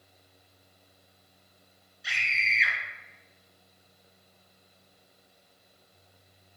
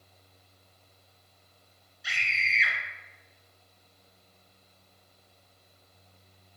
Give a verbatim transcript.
(no speech)